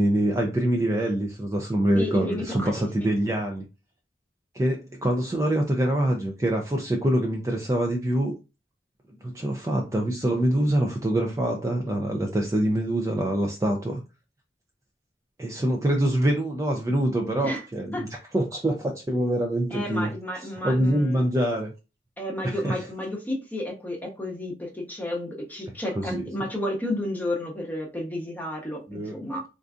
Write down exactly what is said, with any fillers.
ai primi livelli, se adesso non me li Sì, i ricordo, primi che sono passati posti. degli anni, che quando sono arrivato a Caravaggio, che era forse quello che mi interessava di più, non ce l'ho fatta, ho visto la Medusa, l'ho fotografata, la, la- la testa di Medusa, la, la statua, e sono credo svenuto, no, svenuto però, cioè, non ce la facevo veramente Eh, ma più, ma ho ma bisogno di mhmm, mangiare. eh, Mario Ma Mario Fizzi è co è così, perché c'è un c È c'è così, tanti sì. ma ci vuole più di un giorno per per visitarlo, Eh, insomma.